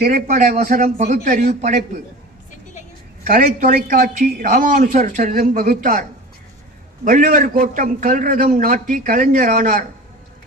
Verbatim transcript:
திரைப்பட வசனம் பகுத்தறிவு படைப்பு. கலை தொலைக்காட்சி ராமானுசர் சரிதம் வகுத்தார். வள்ளுவர் கோட்டம் கல்ரதம் நாட்டி கலைஞரானார்.